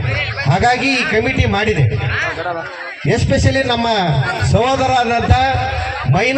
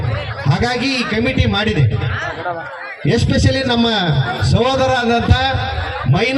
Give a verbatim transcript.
ಹಾಗಾಗಿ ಈ ಕಮಿಟಿ ಮಾಡಿದೆ. ಎಸ್ಪೆಷಲಿ ನಮ್ಮ ಸಹೋದರ ಆದಂತ ಮೈನ